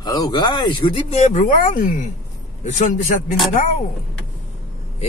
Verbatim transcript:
Hello guys, good evening everyone. Luzon, Visayas, Mindanao.